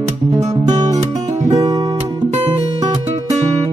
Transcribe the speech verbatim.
(no speech)